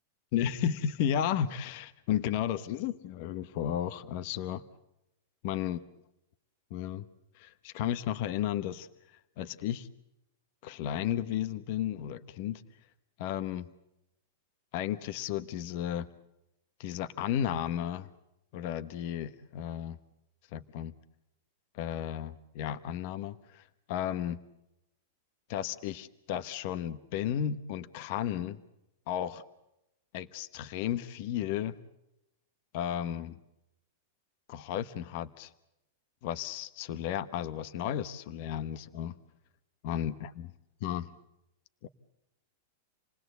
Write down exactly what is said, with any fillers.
Ja, und genau das ist es ja irgendwo auch. Also man, ja, ich kann mich noch erinnern, dass als ich klein gewesen bin oder Kind, ähm, eigentlich so diese, diese Annahme oder die, äh, wie sagt man, äh, ja, Annahme, ähm, dass ich das schon bin und kann, auch extrem viel ähm, geholfen hat, was zu lernen, also was Neues zu lernen. So. Und ja,